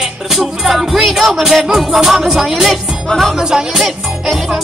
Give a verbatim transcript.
Super green, oh my bed, my mama's on your lips, my mama's on your lips, and if I'm